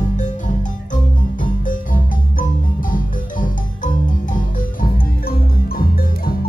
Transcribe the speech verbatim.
(no speech)